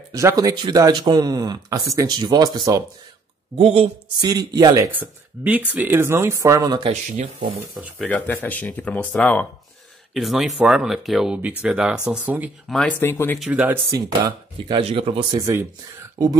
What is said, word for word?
Já conectividade com assistente de voz, pessoal, Google, Siri e Alexa. Bixby, eles não informam na caixinha, como, deixa eu pegar até a caixinha aqui para mostrar, ó. Eles não informam, né, porque o Bixby é da Samsung, mas tem conectividade sim, tá? Fica a dica para vocês aí. O